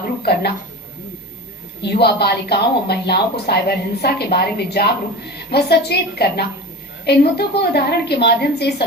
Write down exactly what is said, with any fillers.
जागरूक करना। युवा बालिकाओं और महिलाओं को साइबर हिंसा के बारे में जागरूक व सचेत करना। इन मुद्दों को उदाहरण के माध्यम से